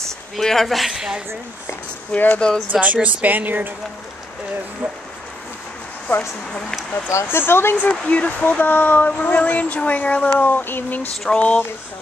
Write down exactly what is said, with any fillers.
We are vagrants. We are those it's vagrants. It's a true Spaniard. Um, That's us. The buildings are beautiful though. We're really enjoying our little evening stroll.